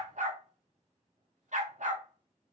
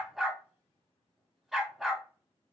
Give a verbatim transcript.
(no speech)